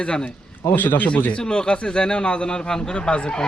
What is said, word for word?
জানে অবশ্যই দর্শক বুঝে কিছু লোক আছে জানেও না জানার ফান করে বাজে